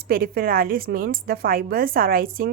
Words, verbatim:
Peripherals means the fibers arising